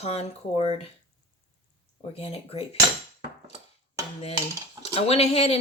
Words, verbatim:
Concord organic grape here. And then I went ahead and